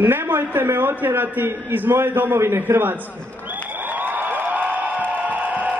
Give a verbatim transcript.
Nemojte me otjerati iz moje domovine Hrvatske.